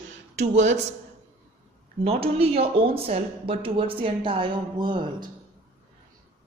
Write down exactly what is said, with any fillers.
towards not only your own self but towards the entire world.